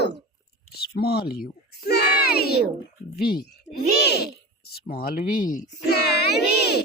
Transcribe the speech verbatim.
Small u. Small u. V. V. Small v. Small v.